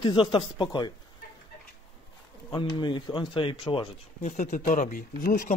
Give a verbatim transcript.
Ty zostaw w spokoju. On, on chce jej przełożyć. Niestety to robi z Luśką.